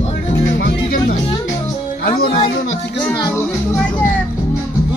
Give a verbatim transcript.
Chicken না, আলু না, আলু না, চিকেন না, আলু না।